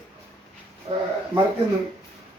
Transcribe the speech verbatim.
മരത്തിൽ നിന്ന്